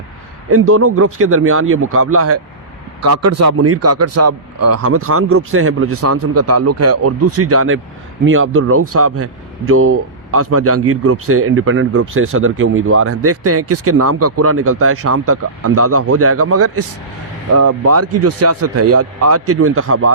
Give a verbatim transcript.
इन दोनों ग्रुप्स के दरमियान ये मुकाबला है। काकड़ साहब, मुनीर काकड़ साहब हामिद खान ग्रुप से हैं, बलूचिस्तान से उनका ताल्लुक है, और दूसरी जानिब मियां अब्दुल रऊफ साहब हैं जो आसमा जहांगीर ग्रुप से, इंडिपेंडेंट ग्रुप से सदर के उम्मीदवार हैं। देखते हैं किसके नाम का कुरा निकलता है, शाम तक अंदाज़ा हो जाएगा। मगर इस बार की जो सियासत है या आज के जो इंतखाबात